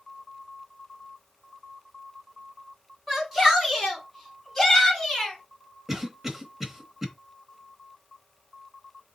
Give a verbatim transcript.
I'll kill you! Get out here!